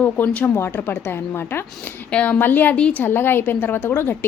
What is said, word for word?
కొంచెం వాటర్ పడతాయి అన్నమాట. మళ్ళీ అది చల్లగా అయిపోయిన తర్వాత కూడా గట్టి